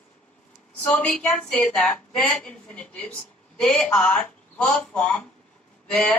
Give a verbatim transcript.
So we can say that bare infinitives, they are verb form where